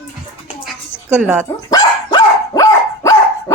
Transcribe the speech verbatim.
Kulot.